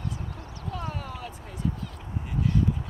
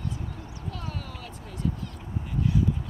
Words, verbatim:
哇，踩下去。